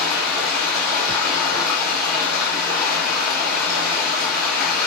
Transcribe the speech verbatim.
(no speech)